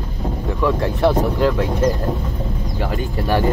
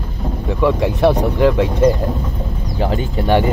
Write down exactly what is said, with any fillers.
देखो कैसा सोच रहे बैठे हैं गाड़ी किनारे।